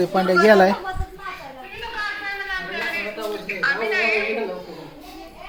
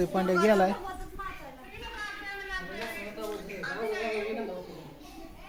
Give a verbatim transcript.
पांड्या गेलाय